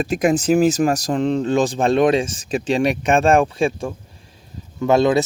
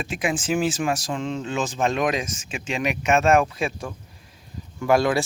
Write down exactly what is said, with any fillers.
La ética en sí misma son los valores que tiene cada objeto, valores